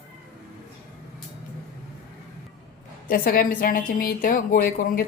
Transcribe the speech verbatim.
त्या सगळ्या मिश्रणाचे मी इथं गोळे करून घेत